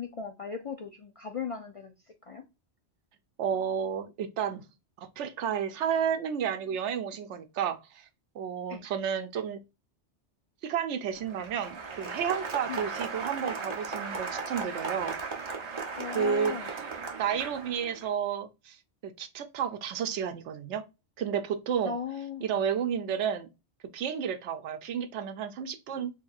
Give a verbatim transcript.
국립공원 말고도 좀 가볼 만한 데가 있을까요? 어, 일단 아프리카에 사는 게 아니고 여행 오신 거니까, 어, 네. 저는 좀 시간이 되신다면 그 해안가 도시도 한번 가보시는 걸 추천드려요. 그 오, 나이로비에서 그 기차 타고 다섯 시간이거든요. 근데 보통 어, 이런 외국인들은 그 비행기를 타고 가요. 비행기 타면 한 삼십 분